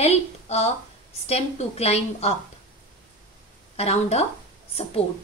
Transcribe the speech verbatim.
help a stem to climb up around a support.